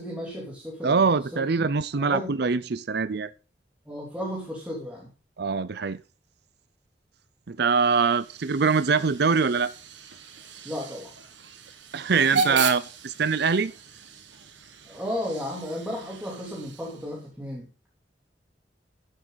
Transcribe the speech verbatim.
دي ماشيه في الصيف اه ده السنه تقريبا دي، نص الملعب فاخد كله هيمشي السنه دي يعني. اه فاخد فرصته يعني. اه دي حقيقة. انت تفتكر بيراميدز هياخد الدوري ولا لا؟ لا طبعا. يعني انت مستني الاهلي؟ اه يا عم امبارح اصلا خسر من فرق ثلاثة اتنين.